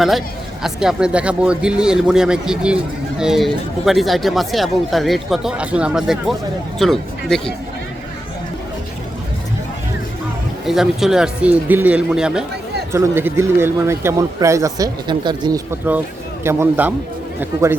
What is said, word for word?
মেলায় আজকে আপনি দেখাবো দিল্লি অ্যালুমিনিয়ামে কী কী কুকারিজ আইটেম আছে এবং তার রেট কত। আসুন আমরা দেখব, চলুন দেখি। এই যে আমি চলে আসছি দিল্লি অ্যালুমিনিয়ামে, চলুন দেখি দিল্লি অ্যালুমিনিয়ামে কেমন প্রাইস আছে, এখানকার জিনিসপত্র কেমন দাম, কুকারিজ